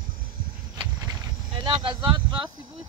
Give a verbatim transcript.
الا غزات راسي بود